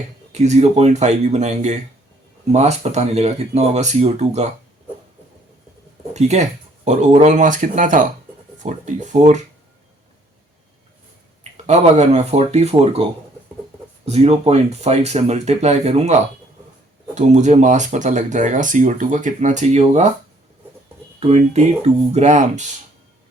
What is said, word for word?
कि zero point five ही बनाएंगे, मास पता नहीं लगा कितना होगा सी ओ टू का, ठीक है। और ओवरऑल मास कितना था फोर्टी फोर। अब अगर मैं फोर्टी फोर को ज़ीरो पॉइंट फाइव से मल्टीप्लाई करूंगा तो मुझे मास पता लग जाएगा सी ओ टू का कितना चाहिए होगा, ट्वेंटी टू ग्राम्स।